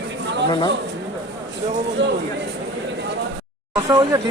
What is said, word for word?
আপনার নাম?